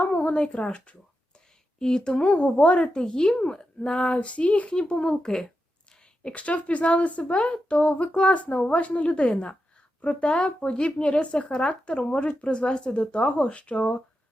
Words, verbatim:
самого найкращого. І тому говорите їм на всі їхні помилки. Якщо впізнали себе, то ви класна, уважна людина. Проте подібні риси характеру можуть призвести до того, що